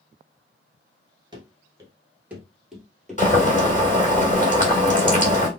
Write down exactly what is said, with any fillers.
(no speech)